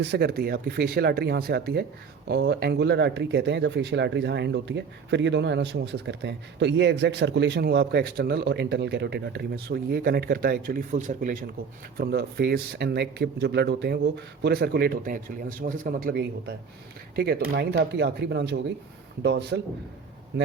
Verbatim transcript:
किससे करती है? आपकी फेशियल आर्टरी यहाँ से आती है और एंगुलर आर्टरी कहते हैं जब फेशियल आर्टरी जहाँ एंड होती है, फिर ये दोनों एनास्टोमोसिस करते हैं। तो ये एग्जैक्ट सर्कुलेशन हुआ आपका एक्सटर्नल और इंटरनल कैरोटिड आर्टरी में। सो ये कनेक्ट करता है एक्चुअली फुल सर्कुलेशन को from the face and neck के जो ब्लड होते हैं वो पूरे सर्कुलेट होते हैं एक्चुअली। एनास्टोमोसिस का मतलब यही होता है। ठीक है, तो नाइन्थ आपकी आखिरी ब्रांच हो गई डॉर्सल